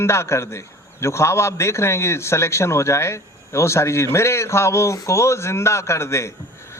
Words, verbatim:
जिंदा कर दे। जो ख्वाब आप देख रहे हैं कि सिलेक्शन हो जाए, वो सारी चीज मेरे ख्वाबों को जिंदा कर दे।